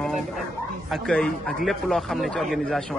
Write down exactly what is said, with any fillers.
accueil ak lépp loo xam ne ci organisation